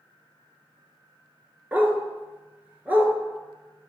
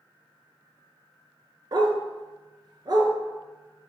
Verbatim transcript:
(no speech)